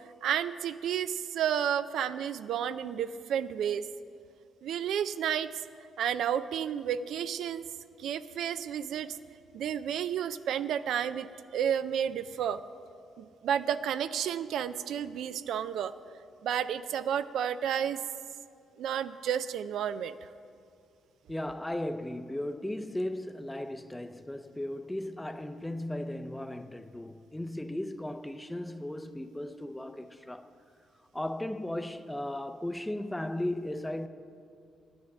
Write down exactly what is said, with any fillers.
And cities uh, families bond in different ways. Village nights and outing, vacations, cafes visits, the way you spend the time with uh, may differ, but the connection can still be stronger. But it's about prioritize, not just environment. Yeah, I agree. Priorities shapes lifestyles, but priorities are influenced by the environmental too. In cities, competitions force people to work extra, often push, uh, pushing family aside